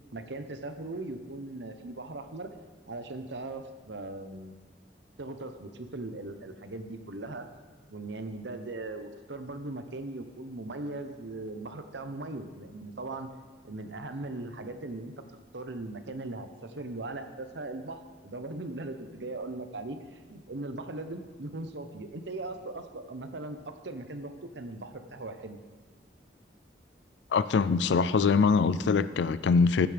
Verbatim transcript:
مكان تسافره يكون فيه بحر احمر علشان تعرف آم، تغطس وتشوف ال- ال- الحاجات دي كلها. وان يعني ده ده وتختار برضو مكان يكون مميز، البحر بتاعه مميز، لان طبعا من اهم الحاجات اللي انت بتختار المكان اللي هتسافر له على اساسها البحر. ده برضو اللي انا كنت جاي اقول لك عليه، ان البحر لازم يكون صافي. انت ايه اصلا اصلا مثلا اكتر مكان رحته كان البحر بتاعه حلو؟ اكتر بصراحة زي ما انا قلت لك كان في